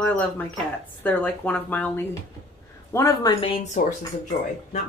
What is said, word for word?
I love my cats. They're like one of my only, one of my main sources of joy. Not